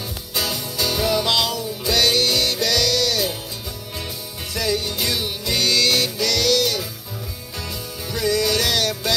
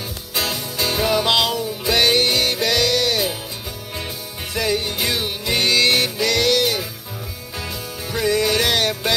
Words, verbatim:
Come on, baby, say you need me, pretty baby.